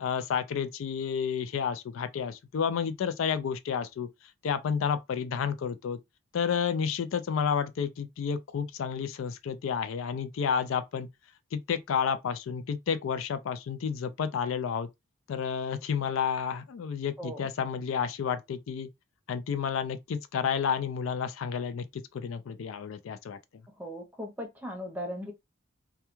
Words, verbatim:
अ, साखरेची हे असू, घाटे असू किंवा मग इतर साऱ्या गोष्टी असू, ते आपण त्याला परिधान करतो. तर अ, निश्चितच मला वाटतंय की ती एक खूप चांगली संस्कृती आहे आणि ती आज आपण कित्येक काळापासून, कित्येक वर्षापासून ती जपत आलेलो आहोत. तर अ, ती मला एक हो. इतिहासामधली अशी वाटते की आणि ती मला नक्कीच करायला आणि मुलांना सांगायला नक्कीच कुठे ना कुठेतरी आवडते असं वाटतंय. हो, खूपच छान उदाहरण दिलं.